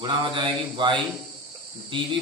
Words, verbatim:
गुणा हो जाएगी वाई डी वी